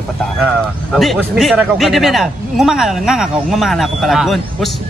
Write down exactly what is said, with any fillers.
Pata. Ah. Di, di, di, di, di, ngumanga, nganga ko, ngumanga na ako pala doon.